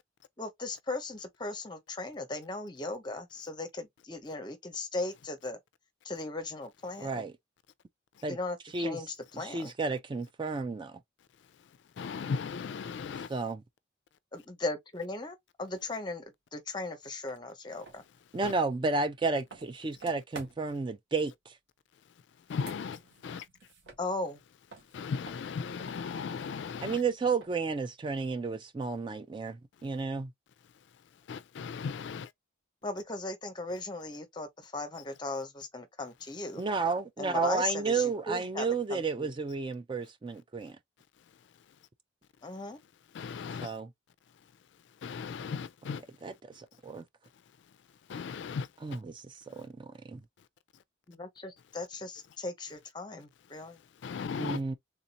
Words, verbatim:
Well, if this person's a personal trainer, they know yoga, so they could, you, you know, you could stay to the to the original plan. Right. But you don't have to change the plan. She's got to confirm, though. So. The trainer? Oh, the trainer, the trainer for sure knows yoga. No, no, but I've got to, she's got to confirm the date. Oh. I mean, this whole grant is turning into a small nightmare, you know? Well, because I think originally you thought the five hundred dollars was going to come to you. No, and no, I, I knew I knew that it was a reimbursement grant. Uh-huh. So, okay, that doesn't work. Oh, this is so annoying. That just, that just takes your time, really. Mm.